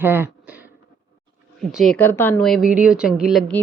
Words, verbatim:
ਹੈ। ਜੇਕਰ ਤੁਹਾਨੂੰ ਇਹ ਵੀਡੀਓ ਚੰਗੀ ਲੱਗੀ